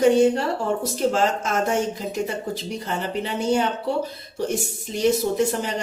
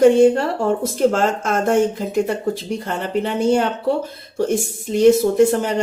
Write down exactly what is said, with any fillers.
करिएगा और उसके बाद आधा एक घंटे तक कुछ भी खाना पीना नहीं है आपको। तो इसलिए सोते समय